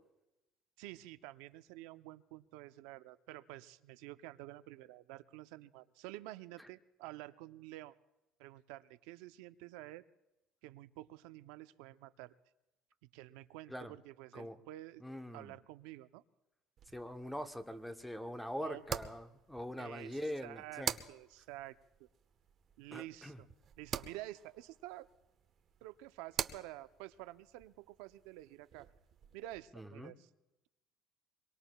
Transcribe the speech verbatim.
Sí, sí, también sería un buen punto ese, la verdad, pero pues me sigo quedando con la primera, hablar con los animales. Solo imagínate hablar con un león, preguntarle qué se siente saber que muy pocos animales pueden matarte y que él me cuente, Claro, porque pues él como puede mm, hablar conmigo, ¿no? sí, un oso tal vez, sí, o una O, orca, o una ballena, sí. exacto, exacto. Listo, listo. Mira esta, esta está, creo que fácil para, pues para mí estaría un poco fácil de elegir acá. Mira esta, mira Ujú. esta.